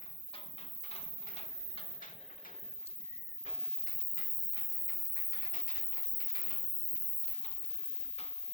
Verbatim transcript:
(no speech)